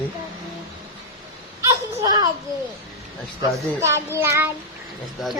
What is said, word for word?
Estadi. Estadi. Estadi.